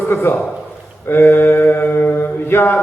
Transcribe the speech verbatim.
Сказав, е, я